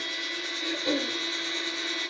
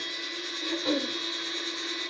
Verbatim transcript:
(no speech)